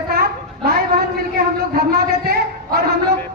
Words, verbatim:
भाई बहन मिलके हम लोग धरना देते और हम लोग